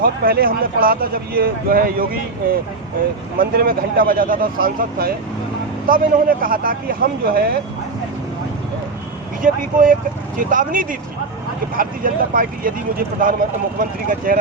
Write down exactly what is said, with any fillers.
बहुत पहले हमने पढ़ा था जब ये जो है योगी ए, ए, मंदिर में घंटा बजाता था, सांसद थे, तब इन्होंने कहा था कि हम जो है बीजेपी को एक चेतावनी दी थी कि भारतीय जनता पार्टी यदि मुझे प्रधानमंत्री मुख्यमंत्री का चेहरा